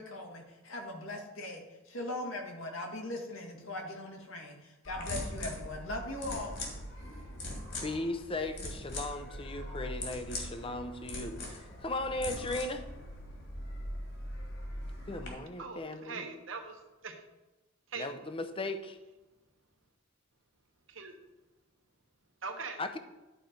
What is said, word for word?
Coleman. Have a blessed day. Shalom, everyone. I'll be listening until I get on the train. God bless you, everyone. Love you all. Be safe. Shalom to you, pretty lady. Shalom to you. Come on in, Trina. Good morning, oh, family. Hey, that was... Hey. That was a mistake. Can... Okay. I can...